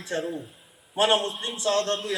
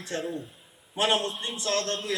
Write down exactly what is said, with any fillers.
మన ముస్లిం సోదరులు